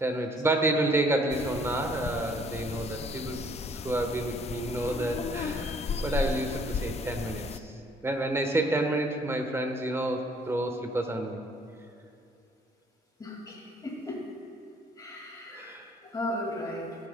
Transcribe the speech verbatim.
ten minutes. But it will take at least one hour. Uh, they know that. People who have been with me know that. But I will use it to say ten minutes. When, when I say ten minutes, my friends, you know, throw slippers on me. Okay. All right.